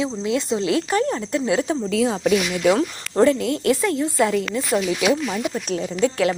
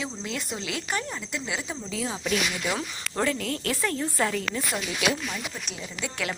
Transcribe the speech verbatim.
உண்மையை சொல்லி கல்யாணத்தை நிறுத்த முடியும் அப்படின்னதும் உடனே இசையும் சரின்னு சொல்லிட்டு மண்டபத்திலிருந்து கிளம்ப